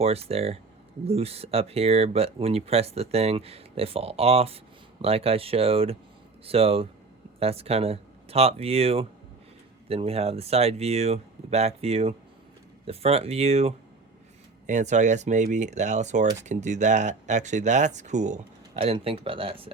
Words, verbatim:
course they're loose up here, but when you press the thing, they fall off like I showed. So that's kind of top view. Then we have the side view, the back view, the front view. And so I guess maybe the Allosaurus can do that. Actually, that's cool. I didn't think about that.